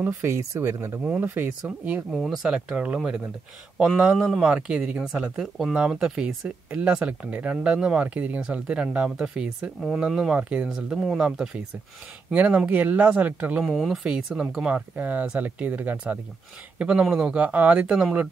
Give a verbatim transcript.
മൂന്ന് ഫേസ് വരുന്നുണ്ട്. മൂന്ന് ഫേസും ഈ മൂന്ന് സെലക്ടറുകളിലും വരുന്നുണ്ട്. ഒന്നാമെന്ന് മാർക്ക് ചെയ്തിരിക്കുന്ന സ്ഥലത്ത് ഒന്നാമത്തെ ഫേസ് എല്ലാ സെലക്ടറിൻ്റെ, രണ്ടെന്ന് മാർക്ക് ചെയ്തിരിക്കുന്ന സ്ഥലത്ത് രണ്ടാമത്തെ ഫേസ്, മൂന്നെന്ന് മാർക്ക് ചെയ്തിരിക്കുന്ന സ്ഥലത്ത് മൂന്നാമത്തെ ഫേസ്. ഇങ്ങനെ നമുക്ക് എല്ലാ സെലക്ടറിലും മൂന്ന് ഫേസ് നമുക്ക് മാർക്ക് സെലക്ട് ചെയ്തെടുക്കാൻ സാധിക്കും. ഇപ്പം നമ്മൾ നോക്കുക, ആദ്യത്തെ നമ്മൾ